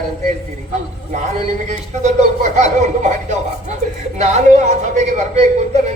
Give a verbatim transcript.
ಅಂತ ಹೇಳ್ತೀರಿ. ನಾನು ನಿಮಗೆ ಇಷ್ಟು ದೊಡ್ಡ ಉಪಕಾರವನ್ನು ಮಾಡಿದವ, ನಾನು ಆ ಸಭೆಗೆ ಬರ್ಬೇಕು ಅಂತ